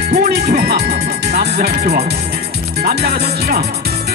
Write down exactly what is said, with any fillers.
손이 좋아. 남자가 좋아. 남자가 좋지만